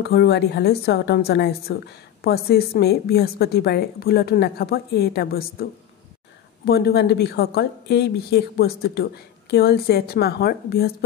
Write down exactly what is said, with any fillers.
ঘৰুৱা দিহালৈ স্বাগতম জনাইছো। পঁচিছ মে বৃহস্পতিবাৰে ভুলতো নাখাব এইটা বস্তু। বন্ধু বান্ধৱীসকল, এই বিশেষ বস্তুটো কেৱল জেঠ মাহৰ বৃহস্পতি